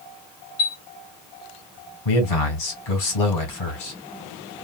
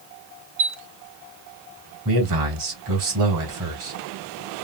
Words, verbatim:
We advise, go slow at first.